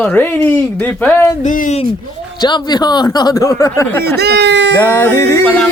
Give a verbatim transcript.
Reigning, defending champion of the world, Daddy D!